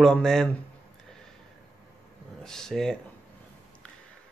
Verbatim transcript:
on then. That's it.